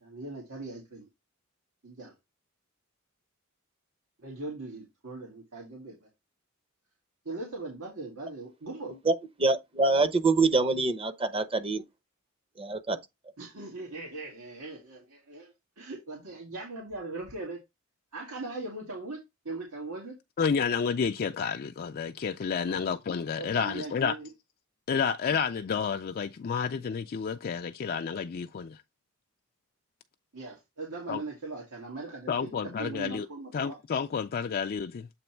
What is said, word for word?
Andiamo cari ai tuoi, i già. Ma io do il problema in casa bebe. Io lo so per base base, gumo. Ya ya ci gugu jamani na kada kadi ya kat. Quando già non ti avevo che a cada io mo tawo, io mo tawo. Oh nya na ngodi che ka bi ko da che kle na nga kon ga era ni era era era ni do ko ma de ne ki wa ka ka che la na nga ji kon ga. Yes, da ba ne che la cha na America. Tong kon par ga liu, tong tong kon par ga liu tin.